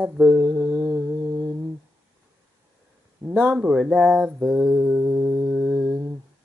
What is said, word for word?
Eleven. Number eleven.